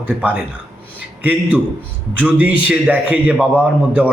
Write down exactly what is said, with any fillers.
হতে পারে না। কিন্তু যদি সে দেখে যে বাবার মধ্যে